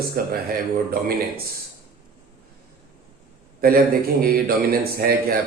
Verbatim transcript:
कर रहा है वो डोमिनेंस। पहले आप देखेंगे ये डोमिनेंस है क्या,